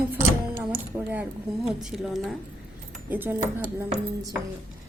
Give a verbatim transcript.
ফজরের নামাজ পড়ে আর ঘুম হচ্ছিল না, এজন্য ভাবলাম যে